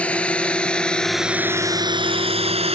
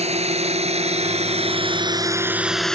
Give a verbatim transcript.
(no speech)